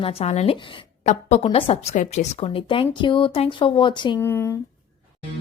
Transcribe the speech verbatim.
నా ఛానల్ని తప్పకుండా సబ్స్క్రైబ్ చేసుకోండి. Thank you thanks for watching.